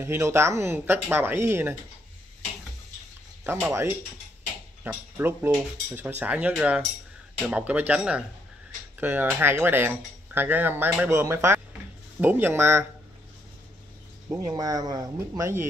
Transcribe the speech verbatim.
Hino tám tất ba mươi bảy này, tám ba bảy nhập lúc luôn, rồi phải xả nhớt ra, rồi một cái máy tránh nè, cái hai cái máy đèn, hai cái máy máy bơm máy phát, bốn dân ma, bốn dân ma mà không biết máy gì.